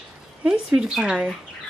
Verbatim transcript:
Hey, sweetie pie.